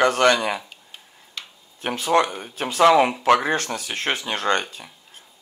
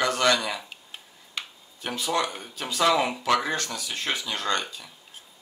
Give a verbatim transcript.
показания. Тем, тем самым погрешность еще снижаете.